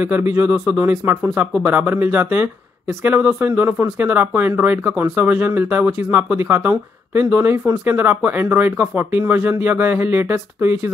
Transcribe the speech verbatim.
कर भी जो दोस्तों दोनों स्मार्टफोन्स आपको बराबर मिल जाते हैं। इसके अलावा दोस्तों इन दोनों फोन्स के अंदर आपको एंड्रॉइड का कौन सा वर्जन मिलता है वो चीज मैं आपको दिखाता हूँ। तो इन दोनों ही फोन्स के अंदर आपको एंड्रॉइड का फोर्टीन वर्जन दिया गया है लेटेस्ट, तो ये चीज